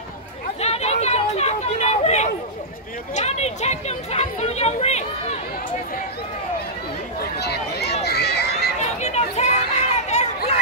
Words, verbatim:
Now they got tags on their wrist. Y'all need to check them tags on your wrist. Don't get no tag.